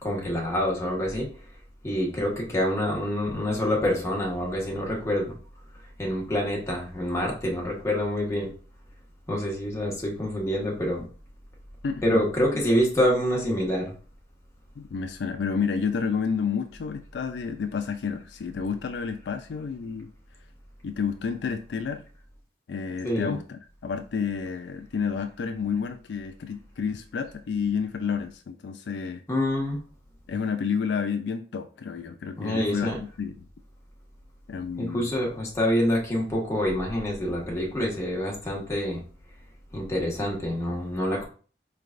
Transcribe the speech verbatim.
congelados o algo así. Y creo que queda una, una, una sola persona o algo así, no recuerdo. En un planeta, en Marte, no recuerdo muy bien. No sé si o sea, estoy confundiendo, pero... Pero creo que sí he visto alguna similar. Me suena, pero mira, yo te recomiendo mucho esta de, de Pasajeros. Si te gusta lo del espacio y, y te gustó Interstellar, eh, te va a Sí. gustar. Aparte, tiene dos actores muy buenos que es Chris Chris Pratt y Jennifer Lawrence. Entonces, Mm, es una película bien, bien top, creo yo. Creo que fue esa. bastante bien. Y Em, justo está viendo aquí un poco imágenes de la película y se ve bastante interesante, no, no la